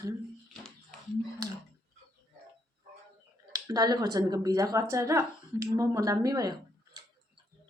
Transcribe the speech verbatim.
डल्ले खोर्सानीको भिजा कच्चा र मोमो दामी भयो।